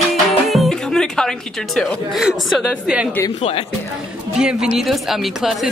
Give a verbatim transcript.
Becoming an accounting teacher too. So that's the end game plan. Bienvenidos a mi clase